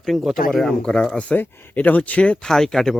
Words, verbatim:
গতবারের আম করা আছে। এটা হচ্ছে থাই কাটিমন।